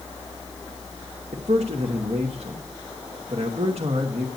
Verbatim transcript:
At first it had enraged him, but after a time he